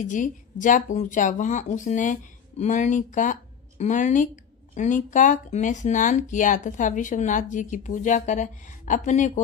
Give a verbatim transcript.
जी जा पहुंचा। वहां उसने मणिका मणिका में स्नान किया तथा विश्वनाथ जी की पूजा कर अपने को